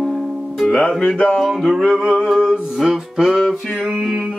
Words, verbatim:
Light me down the rivers of perfume.